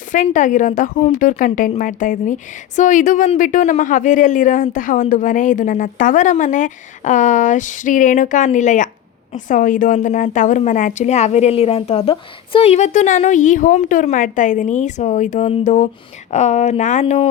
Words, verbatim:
Different ಆಗಿರೋಂಥ home tour content ಮಾಡ್ತಾಯಿದ್ದೀನಿ. So ಇದು ಬಂದುಬಿಟ್ಟು ನಮ್ಮ ಹಾವೇರಿಯಲ್ಲಿರೋಂತಹ ಒಂದು ಮನೆ. ಇದು ನನ್ನ ತವರ ಮನೆ, ಶ್ರೀ ರೇಣುಕಾ ನಿಲಯ. ಸೊ ಇದು ಒಂದು ನನ್ನ ತವರ ಮನೆ, ಆ್ಯಕ್ಚುಲಿ ಹಾವೇರಿಯಲ್ಲಿರೋಂಥದ್ದು. ಸೊ ಇವತ್ತು ನಾನು ಈ ಹೋಮ್ ಟೂರ್ ಮಾಡ್ತಾಯಿದ್ದೀನಿ. ಸೊ ಇದೊಂದು ನಾನು